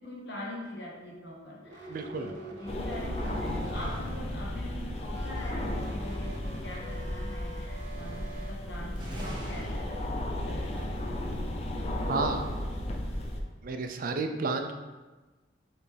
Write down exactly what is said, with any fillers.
कोई प्लानिंग की जाती है प्रॉपर। बिल्कुल। तो यही सारी चीज़ें हैं। तो आप कभी आपने कभी सोचा है अपने लिए कि क्या करना है और फ्यूचर का प्लान क्या है? हाँ, मेरे सारे प्लान